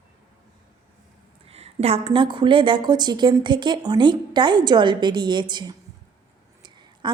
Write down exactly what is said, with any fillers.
ঢাকনা খুলে দেখো চিকেন থেকে অনেকটাই জল বেরিয়েছে।